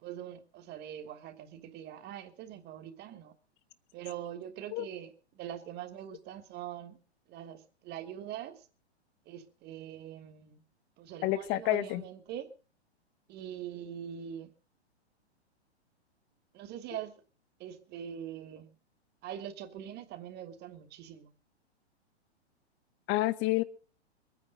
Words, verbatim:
pues, de un, o sea, de Oaxaca, así que te diga, ah, esta es mi favorita, no. Pero yo creo que de las que más me gustan son las layudas, este, pues el Alexa, mole, cállate. obviamente, y no sé si has, este, ay, los chapulines también me gustan muchísimo. Ah, sí,